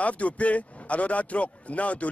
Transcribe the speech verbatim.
I have to pay another truck now to